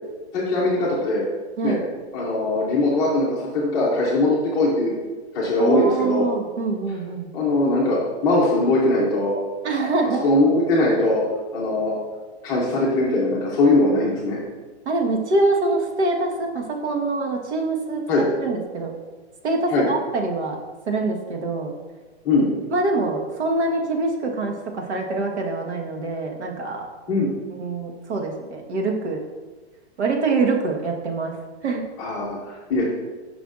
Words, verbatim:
最近アメリカとかで、ね、うん、あのリモートワークなんかさせるか会社に戻ってこいっていう会社が多いんですけど、うんうん、あのなんかマウス動いてないとパソコン動いてないとあの監視されてるみたいな、なんかそういうのはないんですね。あ、でも一応そのステータス、パソコンのあの Teams 使ってるんですけど、はい、ステータスがあったりはするんですけど、はい、うん、まあでもそんなに厳しく監視とかされてるわけではないので、なんか、うん、うん、そうですね、ゆるく割とゆるくやってます。ああ、いえ、